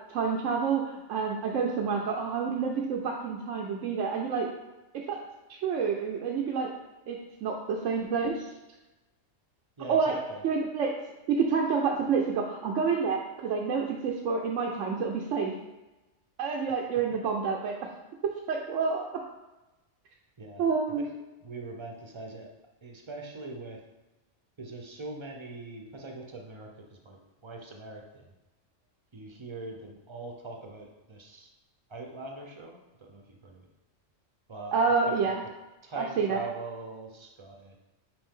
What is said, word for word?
time travel, and I go somewhere and go, oh, I would love to go back in time and be there. And you're like, if that's true, then you'd be like, it's not the same place. Yeah, or like exactly. You're in the Blitz, you could time travel back to Blitz and go, I'll go in there because I know it exists for in my time, so it'll be safe. And you're like, you're in the bombed out bit. It's like, what? Yeah, um, I think we romanticise it, especially with, because there's so many, because I go to America because my wife's American, you hear them all talk about this Outlander show. I don't know if you've heard of it. But oh, yeah, I've seen it. It's got